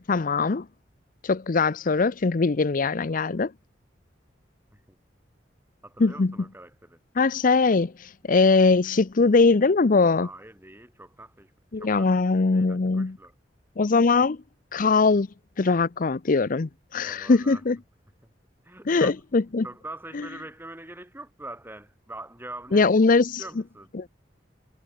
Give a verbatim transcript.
Tamam. Çok güzel bir soru. Çünkü bildiğim bir yerden geldi. Hatırlıyor musun o karakteri? Ha şey, e, şıklı değil değil mi bu? Hayır değil. Çoktan seçmiş. Ya, Çok açık. Seçeneği açık uçlu. o zaman Khal Drago diyorum. Doğru. Çok çoktan seçmeni beklemene gerek yok zaten. Ba- Cevabını Ya yapmak onları istiyor s- musun?